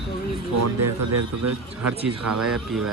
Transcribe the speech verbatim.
और देखते देखते तो हर चीज़ खा रहा है, पी रहा है।